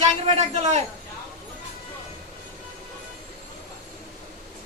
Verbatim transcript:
জাহাঙ্গীর ভাই ডাক দিল